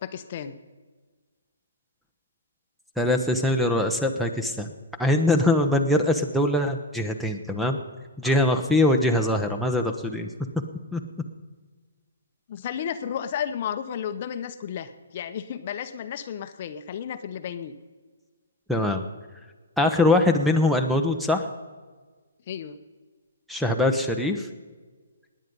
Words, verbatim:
باكستان. ثلاث أسامي لرؤساء باكستان. عندنا من يرأس الدولة جهتين، تمام؟ جهة مخفية وجهة ظاهرة، ماذا تقصدين؟ خلينا في الرؤساء اللي معروفة اللي قدام الناس كلها، يعني بلاش ملناش في المخفية، خلينا في اللي باينين. تمام. آخر واحد منهم الموجود صح؟ أيوه. شهباز شريف.